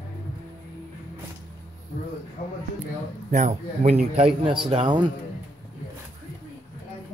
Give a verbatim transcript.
Now, when you tighten this down,